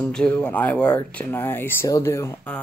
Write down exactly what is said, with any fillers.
to when I worked, and I still do. Um,